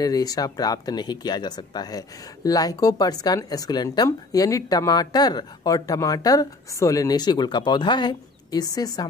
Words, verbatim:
रेशा प्राप्त नहीं किया जा सकता है। लाइकोपर्सिकन एस्कुलेंटम यानी टमाटर और टमाटर सोलेनेसी कुल का पौधा है। इससे